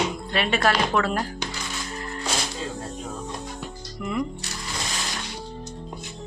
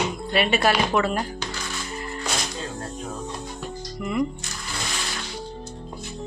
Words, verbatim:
ரெண்டு காலையும் போடுங்க. ம்